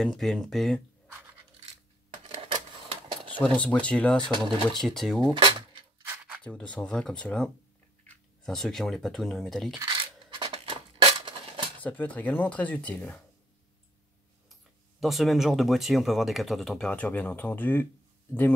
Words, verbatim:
N P N P, soit dans ce boîtier là, soit dans des boîtiers T O, T O deux cent vingt comme cela, enfin ceux qui ont les patounes métalliques. Ça peut être également très utile. Dans ce même genre de boîtier, on peut avoir des capteurs de température bien entendu, des